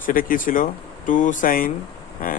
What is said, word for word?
সেটা কি ছিল? Two sign